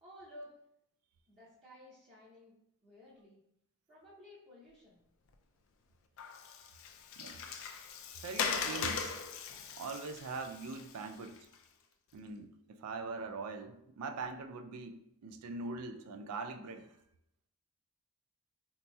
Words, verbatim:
Oh, look, the sky is shining weirdly. Probably pollution. Fairy always have huge banquets. I mean, if I were a royal, my banquet would be instant noodles and garlic bread.